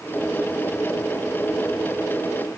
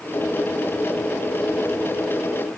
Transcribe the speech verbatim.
(no speech)